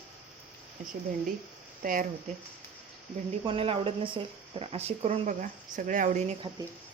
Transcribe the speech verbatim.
अशी भेंडी तयार होते. भेंडी कोणाला आवडत नसेल तर अशी करून बघा, सगळे आवडीने खातील.